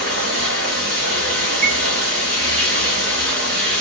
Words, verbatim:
(no speech)